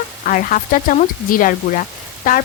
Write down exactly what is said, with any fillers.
আর half চা চামচ জিরার গুঁড়া। তার